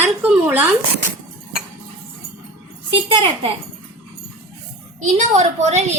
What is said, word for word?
அறுக்கும் மூலம் சித்திரத்தை. இன்னும் ஒரு பொருள்